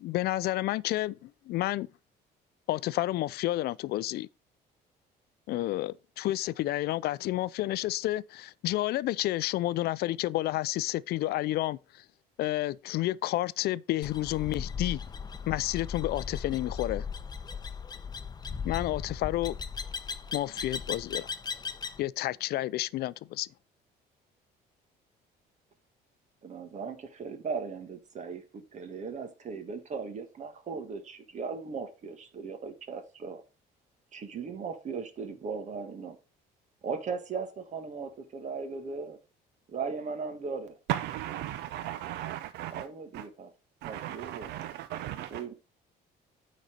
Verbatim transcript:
به نظر من که من عاطفه رو مافیا دارم تو بازی، توی سپید علیرام قطعی مافیا نشسته. جالبه که شما دو نفری که بالا هستی سپید و علیرام روی کارت بهروز و مهدی مسیرتون به عاطفه نمیخوره. من عاطفه رو مافیا بازی دارم، یه تک رای بهش میدم تو بازی. به نظرم که خیلی برایندت ضعیف بود، پلیر از تیبل تارگت نخورده، چجوری از مافیاش داری آقای کسرا؟ چجوری مافیاش داری واقعا اینا؟ آقا کسی هست به خانم عاطفه رای بده؟ رای منم داره. همون دیگه پس